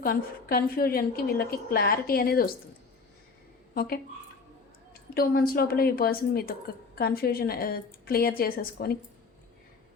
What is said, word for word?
కన్ఫ్ కన్ఫ్యూజన్కి వీళ్ళకి క్లారిటీ అనేది వస్తుంది. ఓకే, టూ మంత్స్ లోపల ఈ పర్సన్ మీతో కన్ఫ్యూజన్ క్లియర్ చేసేసుకొని